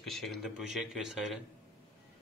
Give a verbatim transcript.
bir şekilde böcek vesaire